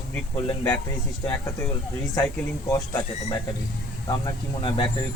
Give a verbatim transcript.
hybrid করলেন, battery system, একটা তো রিসাইকেলিং কস্ট আছে তো ব্যাটারি, তো আপনার কি মনে হয় ব্যাটারি